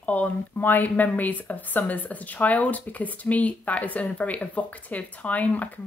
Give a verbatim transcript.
on my memories of summers as a child, because to me that is a very evocative time. I can